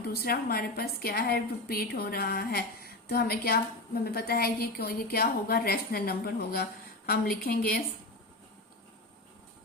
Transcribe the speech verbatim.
दूसरा हमारे पास क्या है, रिपीट हो रहा है। तो हमें क्या हमें पता है कि क्यों ये क्या होगा, रैशनल नंबर होगा। हम लिखेंगे